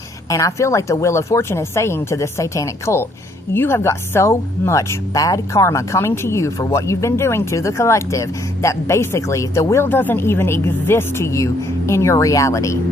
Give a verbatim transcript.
And I feel like the Wheel of Fortune is saying to this satanic cult, you have got so much bad karma coming to you for what you've been doing to the collective that basically the wheel doesn't even exist to you in your reality.